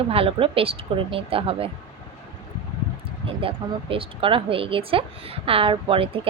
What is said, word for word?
ভালো করে পেস্ট করে নিতে হবে। এই দেখো আমার পেস্ট করা হয়ে গেছে। আর পরে থেকে